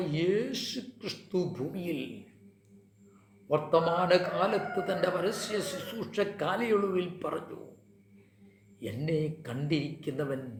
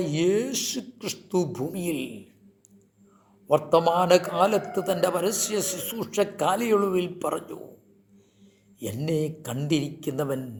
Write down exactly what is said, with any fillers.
യേശു ക്രിസ്തു ഭൂമിയിൽ വർത്തമാനകാലത്ത് തൻ്റെ പരസ്യ ശുശ്രൂഷ കാലയളവിൽ പറഞ്ഞു, എന്നെ കണ്ടിരിക്കുന്നവൻ